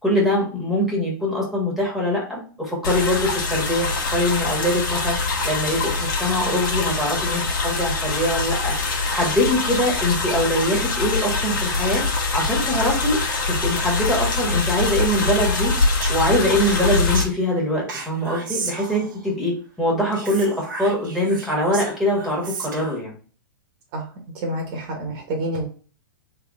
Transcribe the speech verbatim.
كل ده ممكن يكون أصلًا متاح والّا لأ، وفكّري برضه في التربية، فكّري إن أولادِك مثلًا لمّا يبقوا في مجتمع أوروبي هتعرفي إن أنتِ تحافظي على التربية والّا لأ، حددي كده أنتِ أولوياتِك إيه أصلًا في الحياة، عشان تعرفي تبقي محددة أصلًا أنتِ عايزة إيه من البلد دي، وعايزة إيه من البلد اللي أنتِ فيها دلوقتي، فاهمة قصدي؟ بحيث إن أنتِ تبقي موضّحة كل الأفكار قدّامِك على ورق صح، كده وتعرفوا تقرروا يعني. صح، أنتِ معاكِ حق، محتاجين